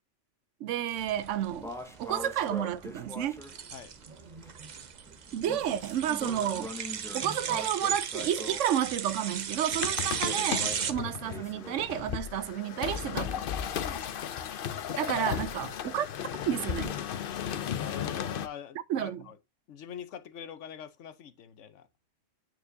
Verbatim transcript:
で、あの、お小遣いをもらってたんですね。で、まあその、お小遣いをもらって、い, いくらもらってるかわかんないんですけど、その中で友達と遊びに行ったり、私と遊びに行ったりしてたと。だから、なんか、お金ないんですよね。あ、なんだろう。自分に使ってくれるお金が少なすぎてみたいな。